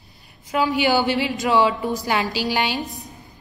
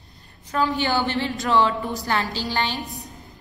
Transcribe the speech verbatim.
From here we will draw two slanting lines.